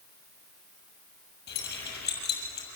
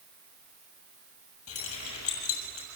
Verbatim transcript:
(no speech)